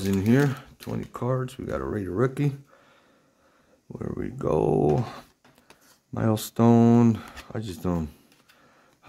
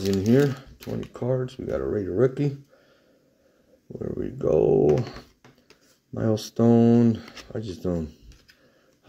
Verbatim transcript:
In here, twenty cards. We got a Raider rookie. Where we go? Milestone. I just don't.